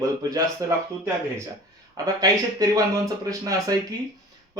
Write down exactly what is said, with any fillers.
Bulb जास्त लागतो त्या घ्यायच्या. आता काही शेतकरी बांधवांचा प्रश्न असा आहे की